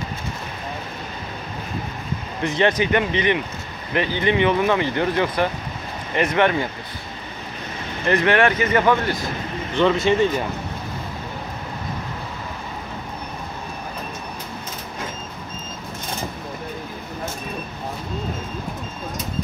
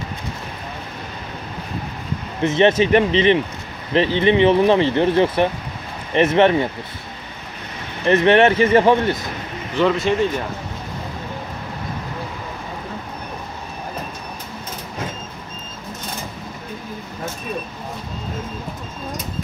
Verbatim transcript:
Biz gerçekten bilim ve ilim yolunda mı gidiyoruz yoksa ezber mi yapıyoruz? Ezberi herkes yapabilir. Zor bir şey değil yani.